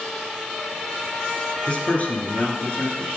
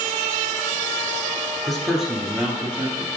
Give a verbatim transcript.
This person is not protected.